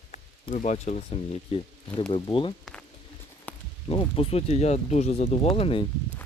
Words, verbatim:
Ви бачили самі, які гриби були. Ну, по суті, я дуже задоволений.